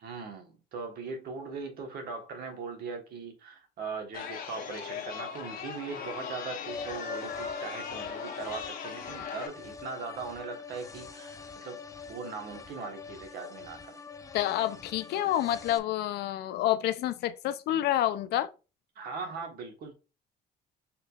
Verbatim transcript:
हुँ, तो अब ये टूट गई तो फिर डॉक्टर ने बोल दिया कि अ, जो है कि इसका ऑपरेशन करना तो उनकी भी एज बहुत ज़्यादा थी, तो वो बोले कि चाहे तो हम लोग भी करवा सकते हैं, लेकिन दर्द इतना ज़्यादा होने लगता है कि मतलब वो नामुमकिन वाली चीज़ है कि आदमी ना करे। तो अब ठीक है वो मतलब ऑपरेशन सक्सेसफुल रहा उनका? हाँ, हाँ, बिल्कुल।